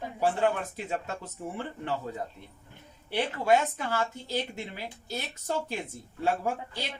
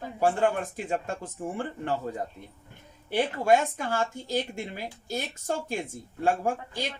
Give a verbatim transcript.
पंद्रह वर्ष की, जब तक उसकी उम्र न हो जाती है। एक वयस्क हाथी एक दिन में एक सौ केजी लगभग एक